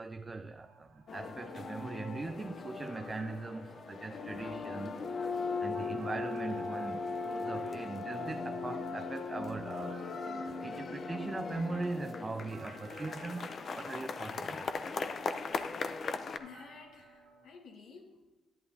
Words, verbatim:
Logical uh, aspect of memory. And do you think social mechanisms such as traditions and the environment one grows up in, does it affect, affect our uh, interpretation of memories and how we uh, perceive them? What are your thoughts on that? That I believe